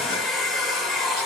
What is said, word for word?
(no speech)